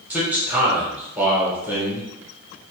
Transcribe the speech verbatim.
Six times vile thing,